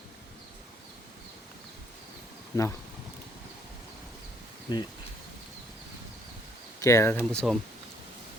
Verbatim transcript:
เนาะนี่แก่แล้วท่านผู้ชม